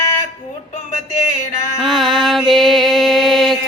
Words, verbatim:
કુટુંબ તેડા આવે